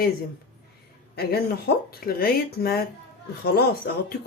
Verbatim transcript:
لازم اجي نحط لغايه ما خلاص اغطيه